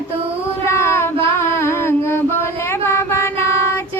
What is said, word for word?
तुरा बांग बोले बाबा नाच